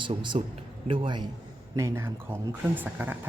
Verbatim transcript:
สูงสุดด้วยในนามของเครื่องสักการะ